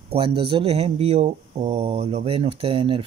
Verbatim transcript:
Cuando yo les envío, o lo ven ustedes en el